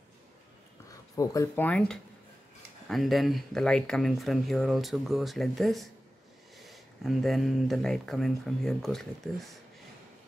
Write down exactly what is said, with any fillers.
focal point, and then the light coming from here also goes like this, and then the light coming from here goes like this.